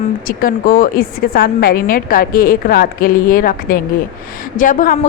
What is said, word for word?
Chicken को इसके साथ मैरिनेट करके एक रात के लिए रख देंगे। जब हम